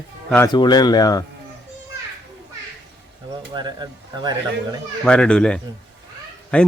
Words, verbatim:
ആ ചൂളയാണല്ലേ. ആ വരടൂല്ലേ?